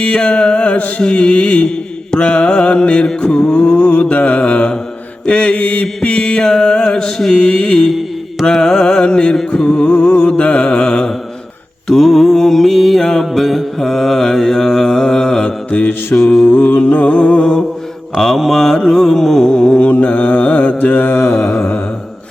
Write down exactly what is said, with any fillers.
পিয়াসী প্রাণের ক্ষুধা, এই পিয়াসী প্রাণের ক্ষুধা, তুমি আব হায়াত শোনো আমার মুনাজাত।